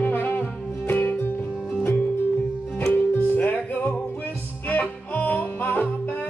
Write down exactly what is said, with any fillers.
Sack of whiskey on my back.